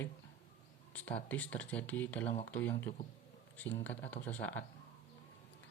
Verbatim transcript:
statis terjadi dalam waktu yang cukup singkat atau sesaat.